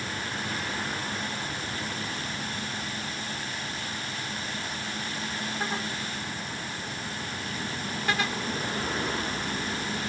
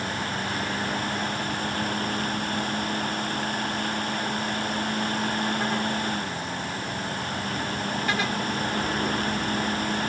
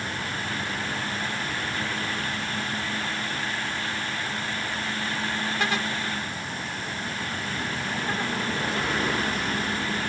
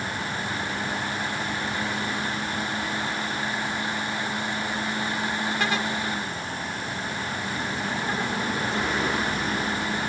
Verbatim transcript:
(no speech)